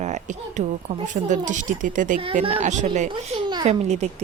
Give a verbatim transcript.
একটু ক্ষমা সুন্দর দৃষ্টিতে দেখবেন। আসলে ফ্যামিলি দেখতে